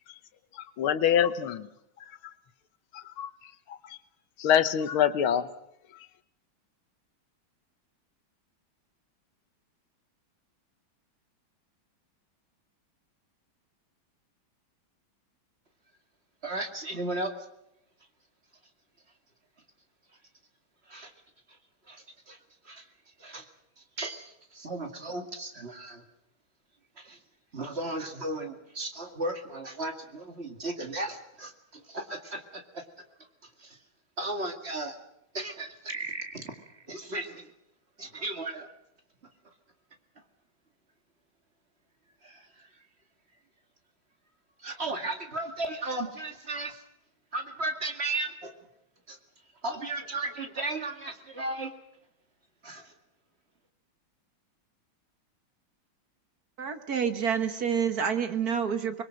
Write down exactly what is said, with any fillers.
one day at a time. Blessings, love y'all. All right, so anyone else? So I'm close, and uh, my daughter's doing stop work while watching a movie and take a nap. Oh my God. You want to? Oh, happy birthday, um, Genesis. Happy birthday, man. Hope you enjoyed your day on yesterday. Birthday, Genesis. I didn't know it was your birthday.